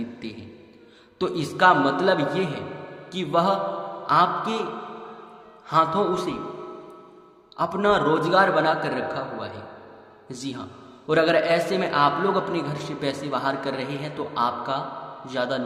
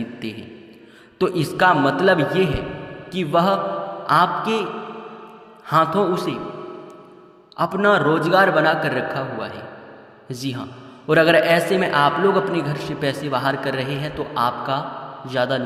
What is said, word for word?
देखते हैं। तो इसका मतलब ये है कि वह आपके हाथों उसे अपना रोजगार बना कर रखा हुआ है। जी हाँ, और अगर ऐसे में आप लोग अपने घर से पैसे बाहर कर रहे हैं तो आपका ज़्यादा